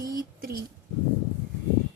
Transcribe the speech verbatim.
three.